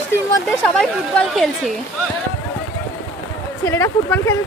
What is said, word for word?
বৃষ্টির মধ্যে সবাই ফুটবল খেলছে, ছেলেরা ফুটবল খেলছে।